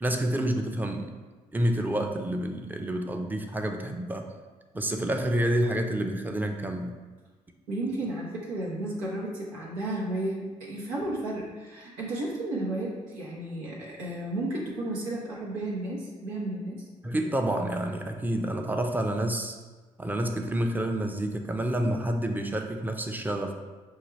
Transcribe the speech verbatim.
ناس كتير مش بتفهم قيمة الوقت اللي بال- اللي بتقضيه في حاجة بتحبها، بس في الآخر هي دي الحاجات اللي بتخلينا نكمل. ويمكن على فكرة لو الناس جربت يبقى عندها هواية يفهموا الفرق. انت شفت ان الهوايات يعني آه، ممكن تكون وسيلة تقرب بيها الناس بيها من الناس. أكيد طبعا، يعني أكيد أنا اتعرفت على ناس على ناس كتير من خلال المزيكا، كمان لما حد بيشاركك نفس الشغف